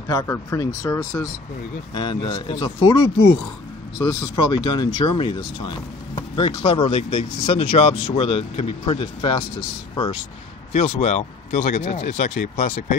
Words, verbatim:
Packard Printing Services. Very good. And uh, it's a Fotobuch. So this is probably done in Germany this time. Very clever. They, they send the jobs to where they can be printed fastest first. Feels well. Feels like it's, yeah. it's, it's actually plastic paper.